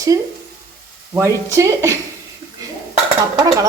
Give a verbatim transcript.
വഴിച്ച് പപ്പട colour